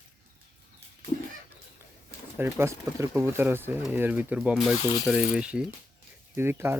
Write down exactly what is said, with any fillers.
চারি পাঁচ পাতের কবুতর আছে, এর ভিতর বোম্বাই কবুতর এই বেশি। যদি কার